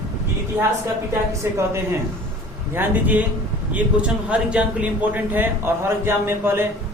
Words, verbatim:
कि इतिहास का पिता किसे कहते हैं। ध्यान दीजिए, ये क्वेश्चन हर एग्जाम के लिए इम्पोर्टेंट है और हर एग्जाम में पहले